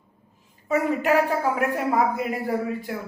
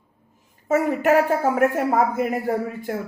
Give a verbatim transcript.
पण विठ्ठलाच्या कमरेचे माप घेणे जरुरीचे होते.